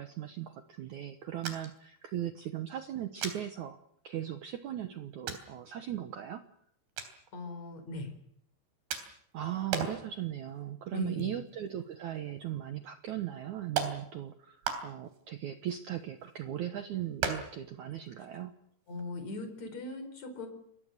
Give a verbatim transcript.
말씀하신 것 같은데 그러면 그 지금 사시는 집에서 계속 십오 년 정도 어 사신 건가요? 어 네. 아 오래 사셨네요. 그러면 네. 이웃들도 그 사이에 좀 많이 바뀌었나요? 아니면 또 어 되게 비슷하게 그렇게 오래 사신 이웃들도 많으신가요? 어 이웃들은 쪼끔